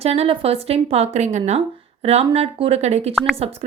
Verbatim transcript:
சேனலை first time பார்க்குறீங்கன்னா ராம்நாட் கூரக்கடை கிச்சனை சப்ஸ்கிரைப்